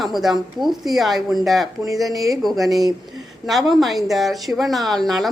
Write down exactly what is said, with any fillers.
அமுதம் பூர்த்தியாய் உண்ட புனிதனே குகனே. நவமைந்தர் சிவனால் நலம்